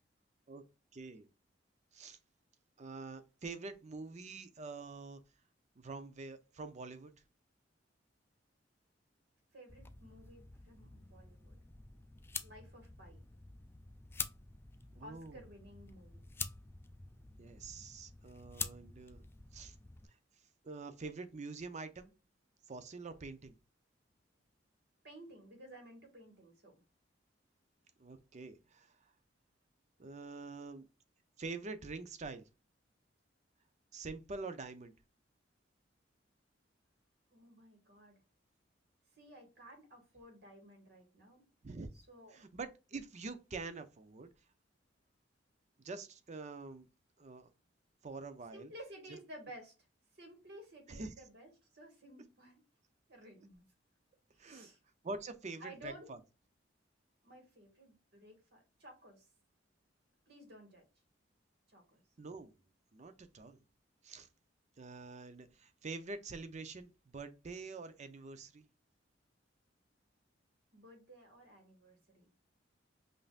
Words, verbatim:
Okay. Uh, favorite movie uh, from where from Bollywood? Favorite movie from Bollywood? Life of Pi. Oscar Oh, winning movie. yes. Uh, and uh, uh, favorite museum item? Fossil or painting? Painting, because I'm into painting, so Okay. Um, favorite ring style? Simple or diamond? oh my god. See, I can't afford diamond right now. So But if you can afford, just um, uh, for a while, simplicity is just the best. Simplicity is the best. So simple rings. what's your I favorite don't. breakfast? My favorite breakfast, chocos. Please don't judge. Chocos. No, not at all. And favorite celebration, birthday or anniversary? Birthday or anniversary.